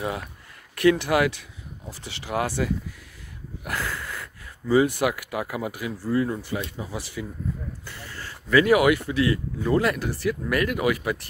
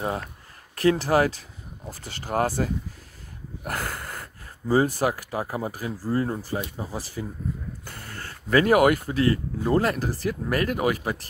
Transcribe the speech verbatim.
Kindheit auf der Straße. Müllsack, da kann man drin wühlen und vielleicht noch was finden. Wenn ihr euch für die Lola interessiert, meldet euch bei Tier